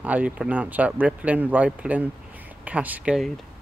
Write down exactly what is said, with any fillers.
how you pronounce that, rippling, ripeling, cascade.